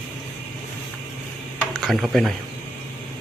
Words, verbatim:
คันเข้าไปหน่อย